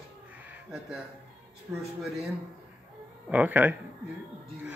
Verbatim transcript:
at the spruce wood inn. Okay. You, do you